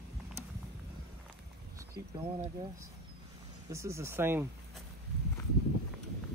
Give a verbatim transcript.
Just keep going, I guess. This is the same